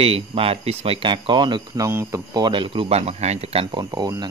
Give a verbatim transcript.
បាទពីស្វ័យការកនៅក្នុងតំពរដែលលោកគ្រូបានបង្ហាញទៅកាន់បងប្អូន